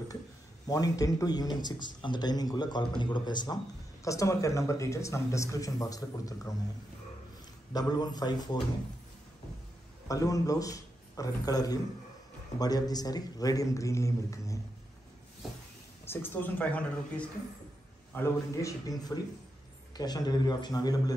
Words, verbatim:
Morning ten to evening six அந்த டைமிங்குள்ளே கால் பண்ணி கூட பேசலாம். கஸ்டமர் கேர் நம்பர் டீட்டெயில்ஸ் நம்ம டிஸ்கிரிப்ஷன் பாக்ஸில் கொடுத்துருக்குறோங்க. டபுள் ஒன் ஃபைவ் ஃபோர்னு பலூன் ப்ளவுஸ் ரெட் கலர்லேயும் body of the sari radian க்ரீன்லேயும் இருக்குங்க. சிக்ஸ் தௌசண்ட் ஃபைவ் ஹண்ட்ரட் ருபீஸ்க்கு all over India shipping free, cash on delivery option available.